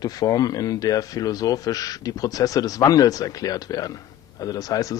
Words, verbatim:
Form, in der philosophisch die Prozesse des Wandels erklärt werden. Also das heißt, es